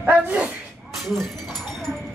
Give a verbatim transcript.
うん